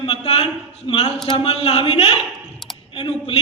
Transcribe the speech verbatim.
મકાન માલ સામાન લાવીને એનું